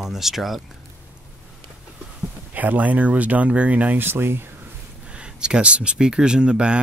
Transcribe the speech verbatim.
on this truck. Headliner was done very nicely. It's got some speakers in the back.